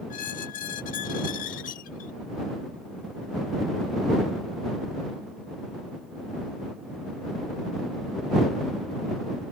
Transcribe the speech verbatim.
(no speech)